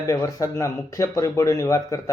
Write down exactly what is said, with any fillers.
બે વરસાદના મુખ્ય પરિબળોની વાત કરતા